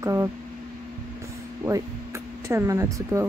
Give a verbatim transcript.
uh, like ten minutes ago.